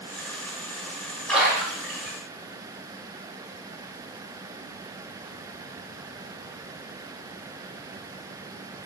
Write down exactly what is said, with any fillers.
(no speech)